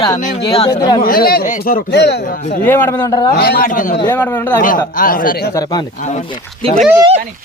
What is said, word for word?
ఏ మాట మీద ఉంటారా? ఏ మాట మీద ఉంటుంది? సరే పండి.